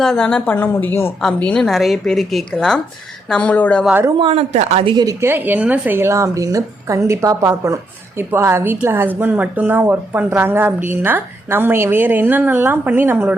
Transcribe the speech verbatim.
தானே பண்ண முடியும் அப்படின்னு நிறைய பேர் கேட்கலாம். நம்மளோட வருமானத்தை அதிகரிக்க என்ன செய்யலாம் அப்படின்னு கண்டிப்பாக பார்க்கணும். இப்போ வீட்டில் ஹஸ்பண்ட் மட்டும்தான் ஒர்க் பண்ணுறாங்க அப்படின்னா நம்ம வேறு என்னென்னலாம் பண்ணி நம்மளோட